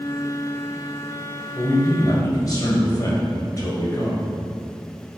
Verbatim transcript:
Well, we didn't have to discern the fact until we come.